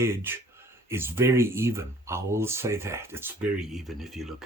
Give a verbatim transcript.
edge is very even. I will say that. It's very even if you look